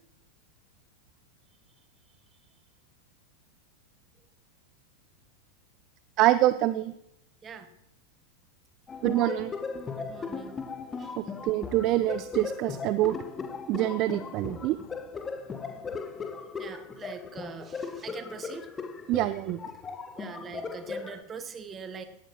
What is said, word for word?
Hi Gautami, Yeah, good morning. good morning. Okay, today let's discuss about gender equality. Yeah, like uh, I can proceed. Yeah, yeah, you can. Yeah, like uh, gender proceed, like